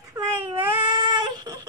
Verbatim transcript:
ไม่เว้ย